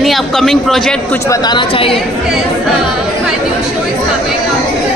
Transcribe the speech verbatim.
Upcoming project कुछ बताना चाहिए?